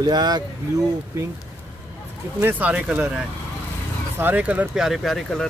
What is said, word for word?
black, blue, pink, कितने सारे colour हैं, सारे कलर प्यारे प्यारे कलर